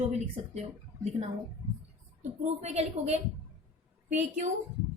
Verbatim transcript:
जो भी लिख सकते हो लिखना हो। तो प्रूफ में क्या लिखोगे, पी क्यू